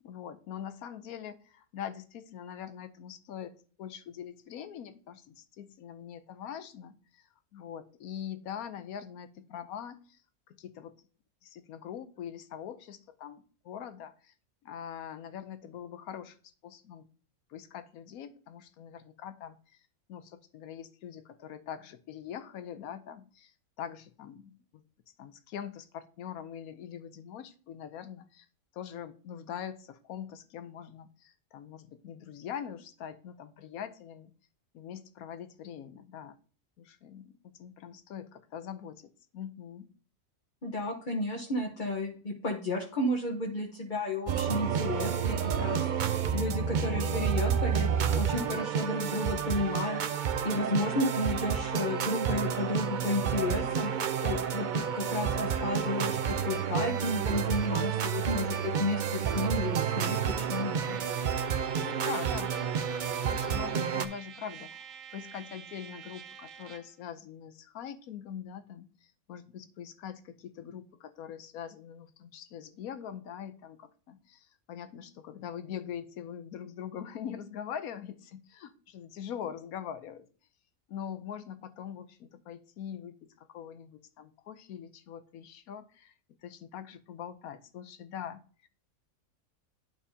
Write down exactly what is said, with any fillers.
Вот. Но на самом деле, да, действительно, наверное, этому стоит больше уделить времени, потому что действительно мне это важно. Вот. И да, наверное, ты права, какие-то вот действительно группы или сообщества там города, наверное, это было бы хорошим способом поискать людей, потому что наверняка там, ну, собственно говоря, есть люди, которые также переехали, да, там, также там, может быть, там с кем-то, с партнером или, или в одиночку, и, наверное, тоже нуждаются в ком-то, с кем можно, там, может быть, не друзьями уже стать, но там приятелями и вместе проводить время, да. Слушай, этим прям стоит как-то озаботиться. Угу. Да, конечно, это и поддержка может быть для тебя, и общий интерес. Люди, которые переехали, очень хорошо друг друга понимают, и, возможно, ты найдешь группу или подругу по интересам. Вот ты как раз рассказываешь, что ты хайкингом занимаешься, вот, может быть, вместе с ними или с ними почему. Да, да. Можно даже, правда, поискать отдельно группы, которые связаны с хайкингом, да, там, может быть, поискать какие-то группы, которые связаны, ну, в том числе с бегом, да, и там как-то понятно, что когда вы бегаете, вы друг с другом не разговариваете, потому что тяжело разговаривать. Но можно потом, в общем-то, пойти и выпить какого-нибудь там кофе или чего-то еще, и точно так же поболтать. Слушай, да,